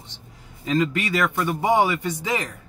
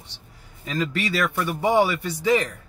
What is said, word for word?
and to be there for the ball if it's there.